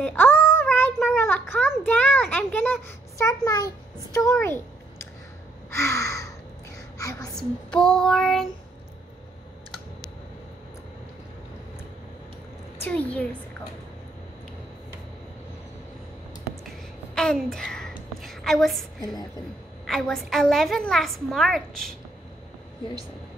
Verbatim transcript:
Alright, Marilla, calm down. I'm gonna start my story. I was born two years ago. And I was eleven. I was eleven last March. You're so